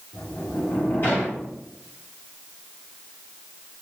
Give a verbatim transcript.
(no speech)